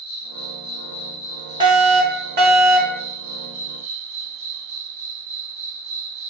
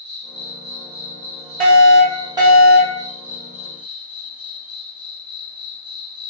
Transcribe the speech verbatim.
(no speech)